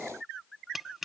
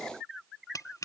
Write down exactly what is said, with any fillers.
(no speech)